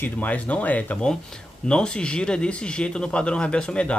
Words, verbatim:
mas não é, tá bom? Não se gira desse jeito no padrão reverso umidade.